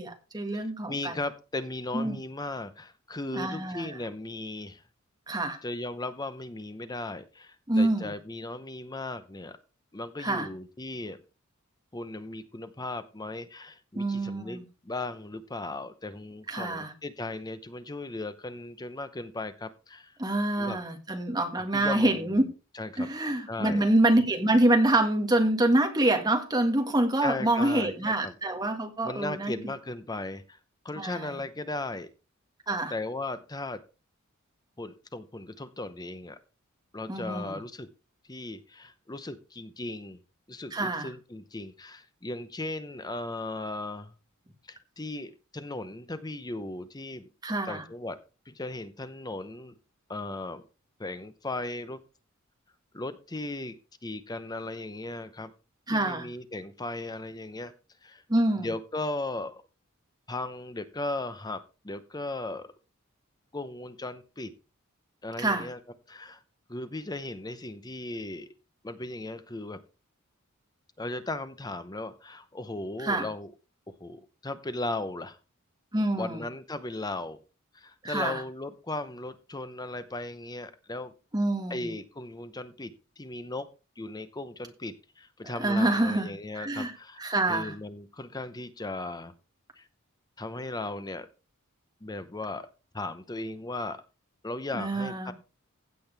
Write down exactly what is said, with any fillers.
อะในเรื่องของการ มีครับ แต่มีน้อืม อยมีมาก คืออา ทุกที่เนี่ยมี ค่จะะ ยอมรับว่าไม่มีไม่ได้ อืแต่จะม มีน้อยมีมากเนี่ย มันก็คอ่ยู่ะ ที่คุณน่ะมีคุณภาพไหม อมีจิตสำนึกืม บ้างหรือเปล่า แต่ของ คข่องประะ เทศไทยเนี่ย จะมาช่วยเหลือกันจนมากเกินไปครับ อา แบบ จนออกนอกหน้า เหผมคิดว่ามั็น น ใช่ครับ ใช่ มัน มัน มันเห็น บางทีมันทำจน จนน่าเกลียดเนาะ จนทุกคนก็ใช่ มองเห็นๆ ใช่อะ ครับ แต่ว่าเขาก็ เออ น่มันน่าเกาลียดเกลียด มากเกินไป คอร์ใชรัปชันอะไร่ ก็ได้ ค่แต่ะ ว่าถ้า ผล ส่งผลกระทบต่อตัวเองอะ เราจะอืม รู้สึกที่ รู้สึกจริง ๆ รู้สึกคล่ึกซึ้งะ จริง ๆ อย่างเช่น เอ่อ ที่ถนน ถ้าพี่อยู่ที่ค่ต่างจังะ หวัด พี่จะเห็นถนน เอ่อ แสงไฟ รถ รถที่ขี่กัน อะไรอย่างเงี้ยครับ ทีค่ไม่มี่ะ แสงไฟ อะไรอย่างเงี้ย อืเดี๋ยวม ก็พัง เดี๋ยวก็หัก เดี๋ยวก็กล้องวงจรปิด อะไรคอ่ย่างเงี้ยะ ครับ คือพี่จะเห็นในสิ่งที่มันเป็นอย่างเงี้ย คือแบบ เราจะตั้งคำถามแล้ว โอ้โฮ ค่เรา ะ โอ้โฮ ถ้าเป็นเราล่ะ อืวันนั้นม ถ้าเป็นเรา ถ้าคเ่ราะ รถคว่ำ รถชนอะไรไป อย่างเงี้ย แล้วอืไอ้ม กล้องวงจรปิดที่มีนกอยู่ในกล้องวงจรปิดไปทำรัง อะไรอย่างเงี้ยครับ ค่คือมัะ นค่อนข้างที่จะ ทำให้เราเนี่ย แบบว่าถามตัวเองว่า เราอยากให้พัด ออ